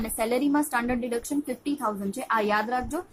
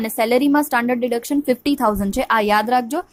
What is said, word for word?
અને સેલેરીમાં standard deduction fifty thousand છે, આ યાદ રાખજો.